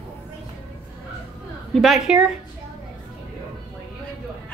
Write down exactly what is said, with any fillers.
You back here?